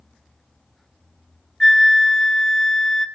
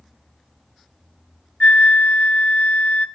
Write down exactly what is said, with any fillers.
(no speech)